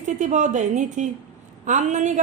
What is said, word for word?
स्थिति बहुत दयनीय थी। आमदनी